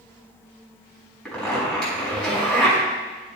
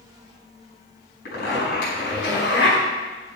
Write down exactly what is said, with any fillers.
(no speech)